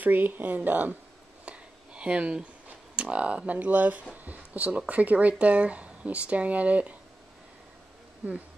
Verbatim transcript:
Free and um, him, uh, Mendeleev. There's a little cricket right there. He's staring at it. Hmm.